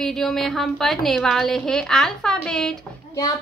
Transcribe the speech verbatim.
Video में हम पढ़ने वाले हैं अल्फाबेट। क्या